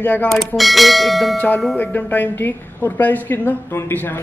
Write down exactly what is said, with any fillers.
जाएगा iPhone eight एकदम चालू, एकदम टाइम ठीक। और प्राइस कितना? Twenty seven